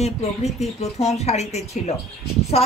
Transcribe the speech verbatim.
প্রভৃতি প্রথম সারিতে ছিল।